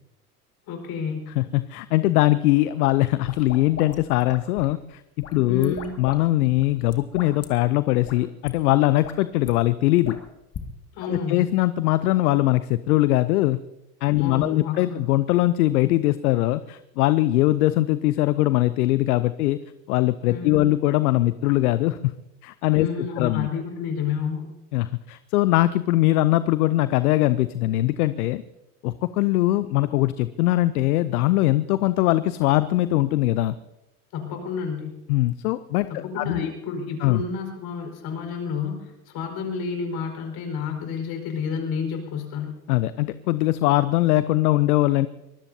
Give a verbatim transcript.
Okay. అంటే దానికి వాళ్ళ అసలు ఏంటంటే సారాంశం, ఇప్పుడు హ్మ్. మనల్ని గబుక్కున ఏదో ప్యాడ్‌లో పడేసి అంటే వాళ్ళు అన్‌ఎక్స్‌పెక్టెడ్‌గా వాళ్ళకి తెలీదు. అలా అవును. చేసినంత మాత్రాన వాళ్ళు మనకి శత్రువులు గాదు. అండ్ మనల్ని అవును. ఎప్పుడైతే వాస్తవం. గుంటలోంచి బయటికి తీస్తారో, వాళ్ళు ఏ ఉద్దేశంతో తీశారో కూడా మనకు తెలీదు కాబట్టి, వాళ్ళు ప్రతి హ్మ్. వాళ్ళు కూడా మన మిత్రులు గాదు అనేసి హ్మ్. అవును. చెప్తారనమాట. అది కూడా నిజమే. అవును. ఆహా! సో, నాకిప్పుడు మీరన్నప్పుడు కూడా నాకు అదేగా అనిపించిందండి. ఎందుకంటే, ఒక్కొక్కళ్ళు మనకొకటి చెప్తున్నారంటే, దానిలో ఎంతో కొంత వాళ్ళకి స్వార్థమైతే ఉంటుంది గదా! తప్పకుండా అండి. హ్మ్. సో, బట్ తప్పకుండా అది ఇప్పుడు ఆ! ఇప్పుడున్న సమా సమాజంలో స్వార్థం లేని మాట అంటే నాకు తెలిసైతే లేదని నేను చెప్పుకొస్తాను. అదే. అంటే కొద్దిగా స్వార్థం లేకుండా ఉండేవాళ్ళంటే